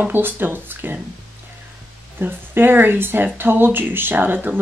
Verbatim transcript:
Rumpelstiltskin. The fairies have told you, shouted the